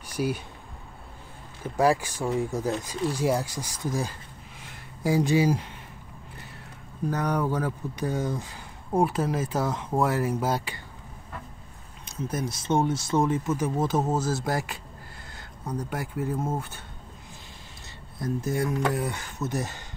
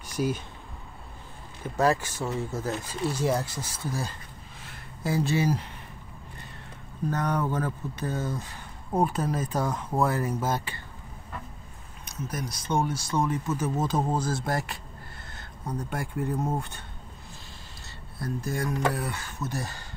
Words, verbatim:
See the back, so you got that easy access to the engine. Now we're gonna put the alternator wiring back, and then slowly slowly put the water hoses back. On the back we removed, and then uh, put the